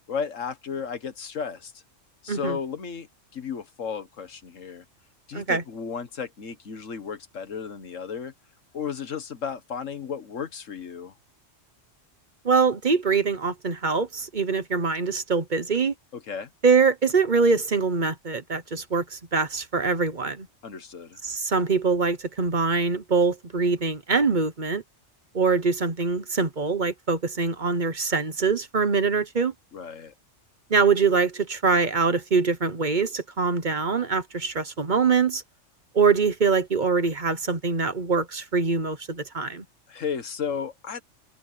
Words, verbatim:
right after I get stressed. So Mhm. let me give you a follow-up question here. Do you Okay. think one technique usually works better than the other, or is it just about finding what works for you? Well, deep breathing often helps, even if your mind is still busy. Okay, There isn't really a single method that just works best for everyone. understood. Some people like to combine both breathing and movement, or do something simple like focusing on their senses for a minute or two. Right. Now, would you like to try out a few different ways to calm down after stressful moments? Or do you feel like you already have something that works for you most of the time? Hey, so I